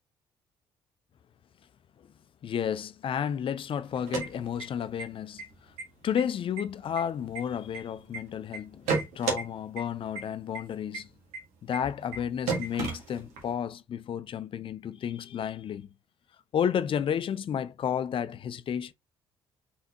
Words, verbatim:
Yes, and let's not forget emotional awareness. Today's youth are more aware of mental health, trauma, burnout, and boundaries. That awareness makes them pause before jumping into things blindly. Older generations might call that hesitation.